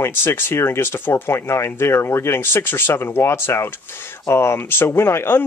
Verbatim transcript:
point six here and gets to four point nine there, and we're getting six or seven watts out. Um, so when I un